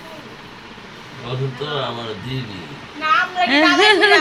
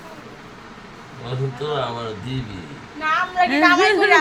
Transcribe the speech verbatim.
আমার দিদি